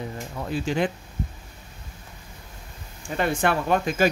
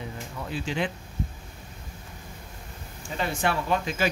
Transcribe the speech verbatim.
họ ưu tiên hết. Thế tại vì sao mà các bác thấy kênh